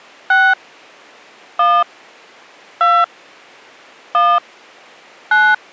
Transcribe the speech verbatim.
(no speech)